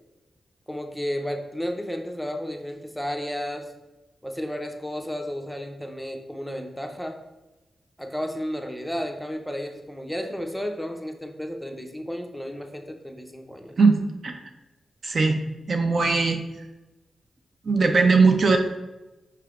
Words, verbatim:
como que va a tener diferentes trabajos, diferentes áreas, o hacer varias cosas, o usar el internet como una ventaja, acaba siendo una realidad. En cambio, para ellos es como, ya eres profesor y trabajas en esta empresa treinta y cinco años con la misma gente de treinta y cinco años. Sí, es muy, depende mucho de